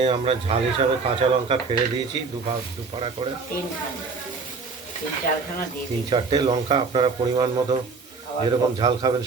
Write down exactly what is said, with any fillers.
আমরা ঝাল হিসাবে কাঁচা লঙ্কা ফেলে দিয়েছি দুপা দুপাড়া করে, তিন চারটে লঙ্কা আপনারা পরিমাণ মতো যেরকম ঝাল খাবেন